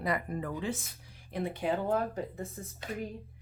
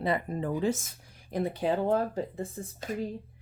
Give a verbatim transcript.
not notice in the catalog, but this is pretty